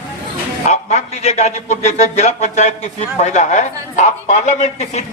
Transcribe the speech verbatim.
आप मान लीजिए गाजीपुर जैसे जिला पंचायत की सीट महिला है, आप पार्लियामेंट की सीट